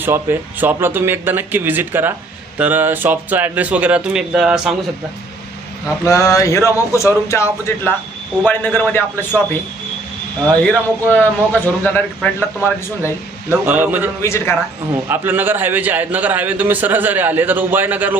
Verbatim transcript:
Shop आहे. शॉपला तुम्ही एकदा नक्की व्हिजिट करा. तर शॉपचा ॲड्रेस वगैरे तुम्ही एकदा सांगू शकता? आपला हिरो मोको शोरूमच्या ऑपोजिटला उबाळी नगरमध्ये आपलं शॉप आहे. हिरा मोको मोका शोरूमचा डायरेक्ट फ्रंटला तुम्हाला दिसून जाईल. लवकर म्हणजे व्हिजिट करा. हो, आपलं नगर हायवे जे आहे, नगर हायवे तुम्ही सरळ जरी आले तर उबाळी नगर